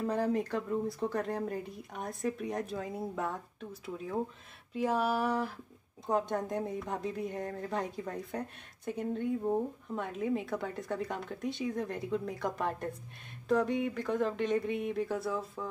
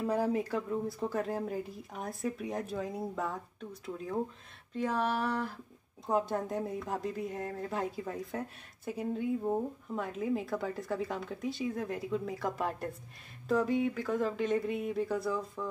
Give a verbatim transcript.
हमारा makeup room, इसको कर रहे हैं हम रेडी। आज से प्रिया ज्वाइनिंग बैक टू स्टूडियो। प्रिया को आप जानते हैं, मेरी भाभी भी है, मेरे भाई की वाइफ है। सेकेंडरी वो हमारे लिए मेकअप आर्टिस्ट का भी काम करती है। She is a very good makeup artist. तो अभी because of delivery, because of